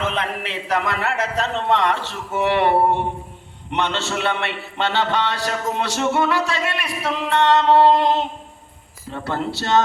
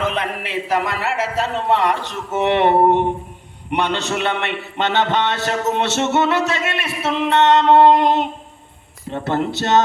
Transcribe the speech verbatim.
మాటలన్నీ తమ నడతను మార్చుకో. మనుషులమై మన భాషకు ముసుగులు తగిలిస్తున్నాము. ప్రపంచ